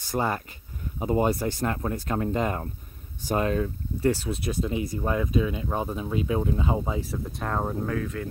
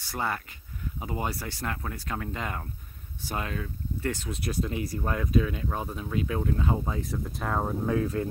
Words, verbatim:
slack, otherwise they snap when it's coming down. So this was just an easy way of doing it rather than rebuilding the whole base of the tower and moving